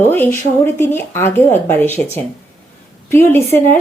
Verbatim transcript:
তো এই শহরে তিনি আগেও একবার এসেছেন। প্রিয় লিসেনার,